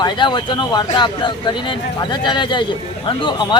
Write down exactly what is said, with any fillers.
વાયદા વચનો વાર્તા આપતા કરીને પાછા ચાલ્યા જાય છે, પરંતુ અમારી